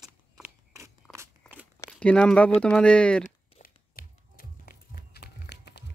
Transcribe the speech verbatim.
কি নাম বাবু তোমাদের?